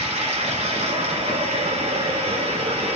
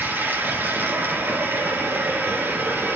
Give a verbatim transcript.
(no speech)